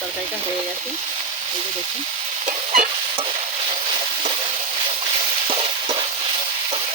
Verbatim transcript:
তরকারিটা হয়ে গেছে, এই যে দেখুন।